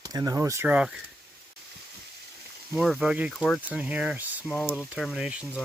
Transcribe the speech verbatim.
and the host rock. More vuggy quartz in here, small little terminations on